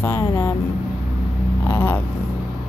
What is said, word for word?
fun. Um, I have